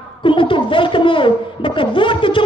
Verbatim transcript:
Kung ito vote mo, baka vote